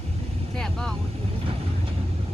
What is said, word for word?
แซ่บบ่